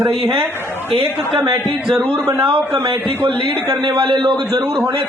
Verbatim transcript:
रही है, एक कमेटी जरूर बनाओ, कमेटी को लीड करने वाले लोग जरूर होने